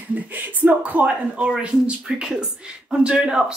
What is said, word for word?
It's not quite an orange because I'm doing it up